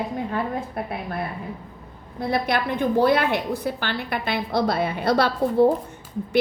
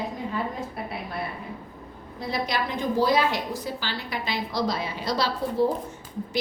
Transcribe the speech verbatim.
में हार्वेस्ट का टाइम आया है, मतलब कि आपने जो बोया है उससे पाने का टाइम अब आया है। अब आपको वो